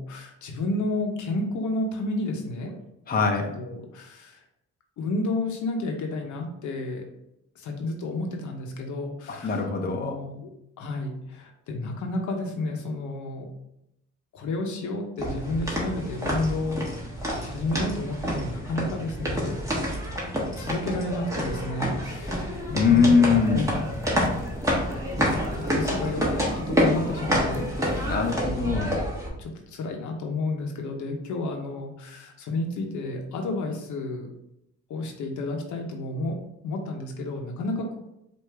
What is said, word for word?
自分の健康のためにですね、なんはい。かこう、運動しなきゃいけないなって最近ずっと思ってたんですけど、あ、なるほあど。のはい。で、なかなかですね、その、これをしようって自分で調べて運動を始めようと思っても、なかなかですね、続けられなくてですね、うーん。いっかげつとか後止まってしまって、なるほど。ちょっと辛いなと思うんですけど、で、今日はあの、それについてアドバイスをしていただきたいとも思思ったんですけど、なかなかこ